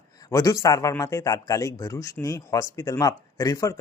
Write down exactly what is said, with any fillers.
વધુ સારવાર માટે તાત્કાલિક ભરૂચની હોસ્પિટલમાં રિફર